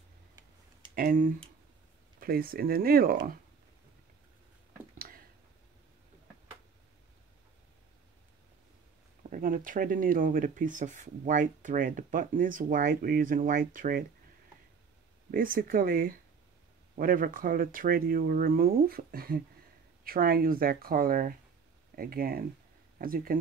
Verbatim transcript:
and place in the needle. We're going to thread the needle with a piece of white thread. The button is white. We're using white thread. Basically, whatever color thread you remove, try and use that color again. As you can